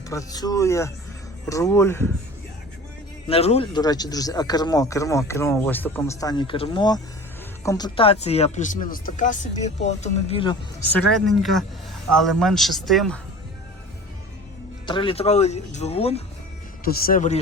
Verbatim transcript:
Працює руль. Не руль, до речі, друзі, а кермо, кермо, кермо. Ось в такому стані кермо. Комплектація плюс-мінус така собі по автомобілю. Середненька, але менше з тим. трилітровий двигун. Тут все вирішує.